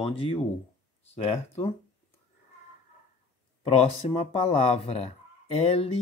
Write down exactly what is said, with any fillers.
Responde U, certo? Próxima palavra, L